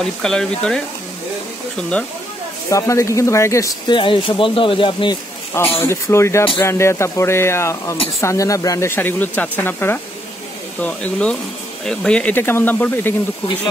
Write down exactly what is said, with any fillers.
Olive কালারের ভিতরে সুন্দর। তো আপনাদেরকে কিন্তু ভাইকে এসে বলতে হবে যে আপনি যে ফ্লোরিডা ব্র্যান্ডের তারপরে সানজানা ব্র্যান্ডের শাড়িগুলো চাচ্ছেন আপনারা। তো এগুলো ভাইয়া এটা কেমন দাম পড়বে? এটা কিন্তু খুবই